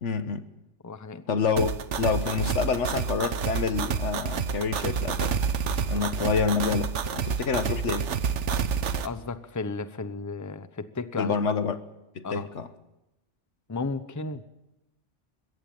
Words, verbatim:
امم وحاجات. طب لو لو في المستقبل مثلا قررت تعمل كارير شيفت او كده، انك تغير مجالك، تفتكر هتروح ليه؟ قصدك في ال في ال في التك في عموما. البرمجة برضه، في التك اه اه ممكن